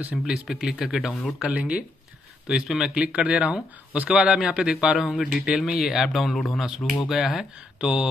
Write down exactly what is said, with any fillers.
Simply इस पर click करके डाउनलोड कर लेंगे। तो इस पर मैं क्लिक कर दे रहा हूँ। उसके बाद आप यहाँ पे देख पा रहे होंगे डिटेल में ये ऐप डाउनलोड होना शुरू हो गया है। तो